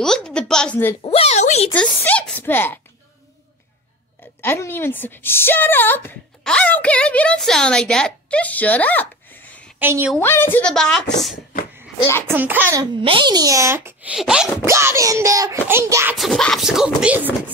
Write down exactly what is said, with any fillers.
He looked at the box and said, wow, it's a six-pack. I don't even... Shut up! I don't care if you don't sound like that. Just shut up. And you went into the box like some kind of maniac and got in there and got to popsicle business.